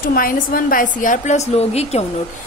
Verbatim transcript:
To minus one by C R plus लोग E Q note.